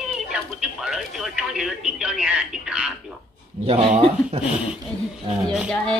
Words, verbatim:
Chào cô tiếp bỏ lỡ cho trong giờ ít cho nè, ít cả được. Dạ. À. Giờ cho em.